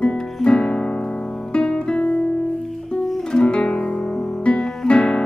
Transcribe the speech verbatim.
(no speech)